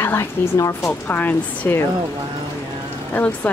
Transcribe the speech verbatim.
I like these Norfolk pines too. Oh wow, yeah. That looks like